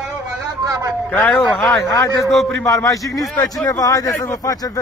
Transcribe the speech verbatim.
Că eu, hai, haideți, domnul primar, mai jigniți pe cineva, haideți să vă facem